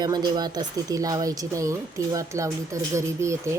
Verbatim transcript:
त्यामध्ये वात असते ती लावायची नाही, ती वात लावली तर गरिबी येते.